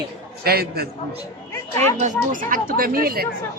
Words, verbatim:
شاهد بسبوسه. شاهد بسبوسه حاجته جميله.